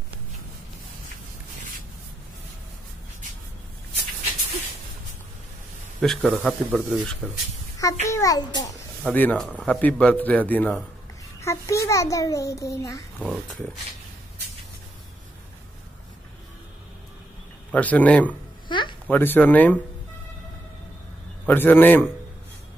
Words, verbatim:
Wish करो, happy birthday wish करो। Happy birthday Adina, happy birthday Adina, happy birthday Adina. Okay, what's your name? Huh? What is your name? What is your name?